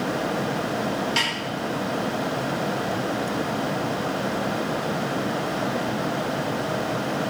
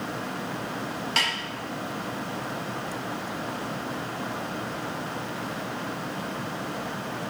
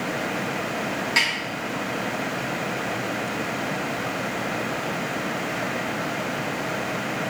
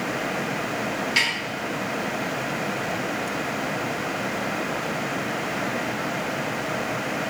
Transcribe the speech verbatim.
(no speech)